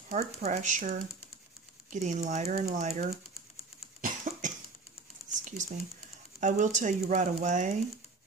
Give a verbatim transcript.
heart pressure getting lighter and lighter. Excuse me. I will tell you right away,